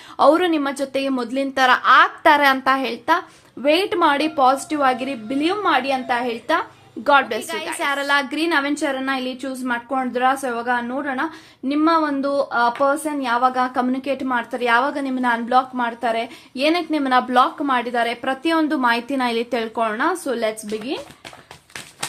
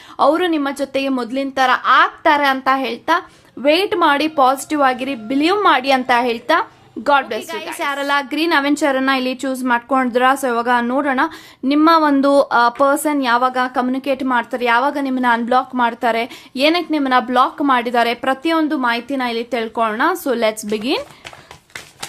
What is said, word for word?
ಅವರು ನಿಮ್ಮ ಜೊತೆಗೆ ಮೊದಲಿನ ತರ ಆಗ್ತಾರೆ ಅಂತ ಹೇಳ್ತಾ ವೇಟ್ ಮಾಡಿ, ಪಾಸಿಟಿವ್ ಆಗಿರಿ, ಬಿಲೀವ್ ಮಾಡಿ ಅಂತ ಹೇಳ್ತಾ ಗಾಡ್ ಬ್ಲೆಸ್ ಯು ಗೈಸ್. ಯಾರೆಲ್ಲ ಗ್ರೀನ್ ಅವೆಂಚರ್ ಅನ್ನ ಇಲ್ಲಿ ಚೂಸ್ ಮಾಡ್ಕೊಂಡಿದ್ರ, ಸೊ ಇವಾಗ ನೋಡೋಣ ನಿಮ್ಮ ಒಂದು ಪರ್ಸನ್ ಯಾವಾಗ ಕಮ್ಯುನಿಕೇಟ್ ಮಾಡ್ತಾರೆ, ಯಾವಾಗ ನಿಮ್ಮನ್ನ ಅನ್ಬ್ಲಾಕ್ ಮಾಡ್ತಾರೆ, ಏನಕ್ಕೆ ನಿಮ್ಮನ್ನ ಬ್ಲಾಕ್ ಮಾಡಿದ್ದಾರೆ, ಪ್ರತಿಯೊಂದು ಮಾಹಿತಿನ ಇಲ್ಲಿ ತಿಳ್ಕೊಳ್ಳೋಣ. So let's begin.